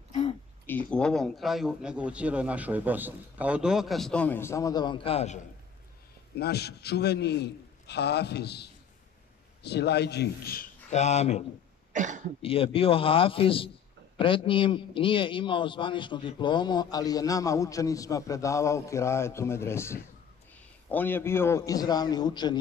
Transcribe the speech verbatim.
i u ovom kraju, nego u cijeloj našoj Bosni. Kao dokaz tome, samo da vam kažem, naš čuveni hafiz Silajđić Kamil je bio hafiz, pred njim nije imao zvaničnu diplomu, ali je nama učenicima predavao kirajet u medresi. On je bio izravni učenik